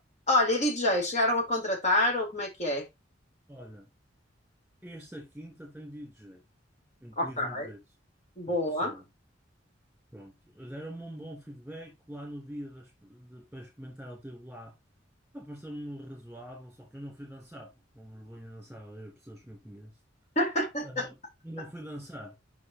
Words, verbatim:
Olha, e D J, chegaram a contratar ou como é que é? Olha, esta quinta tem D J, Ok, incluído no preço, a boa. terceira. Pronto, deram-me um bom feedback lá no dia das, de, para experimentar, ele teve lá, pareceu-me razoável, só que eu não fui dançar, com vergonha de dançar a ver pessoas que não conheço. Ah, não fui dançar.